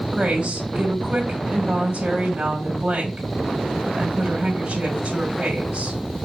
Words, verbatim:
Grace gave a quick, involuntary numb and blink, and put her handkerchief to her face.